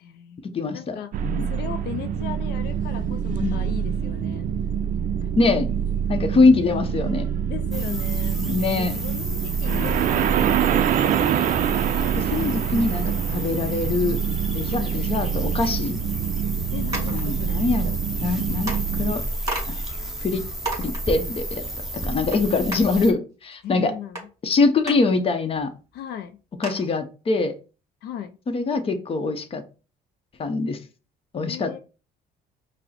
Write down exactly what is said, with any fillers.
聞きました。なんかそれをベネチアでやるからこそまたいいですよね。ねえ、なんか雰囲気出ますよね。ですよね。ねえ。その時期になんか食べられるデザデザート、お菓子。何やろ、な、なん黒プリプリテンでやったかなんか F から始まるなんかシュークリームみたいなお菓子があって、はい、それが結構美味しかったんです。美味しかった。